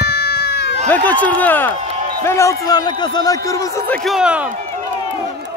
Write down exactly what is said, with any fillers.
Ve kaçırdı. Penaltılarla kazanan kırmızı takım.